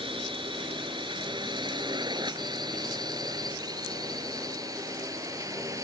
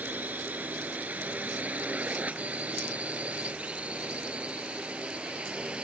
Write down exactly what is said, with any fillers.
(no speech)